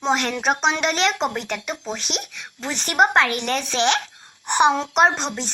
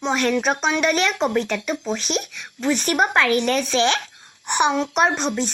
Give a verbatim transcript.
মহেন্দ্ৰ কন্দলীয়ে কবিতাটো পঢ়ি বুজিব পাৰিলে যে শংকৰ ভৱিষ্যত